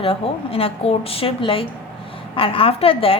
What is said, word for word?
रहो in a courtship like, and after that